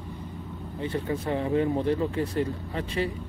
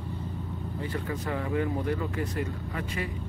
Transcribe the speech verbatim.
Ahí se alcanza a ver el modelo, que es el H